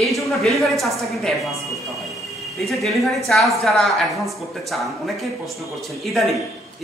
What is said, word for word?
এই জন্য ডেলিভারি চার্জটা কিন্তু অ্যাডভান্স করতে হয়। এই যে ডেলিভারি চার্জ যারা অ্যাডভান্স করতে চান অনেকেই প্রশ্ন করছেন ইদানিং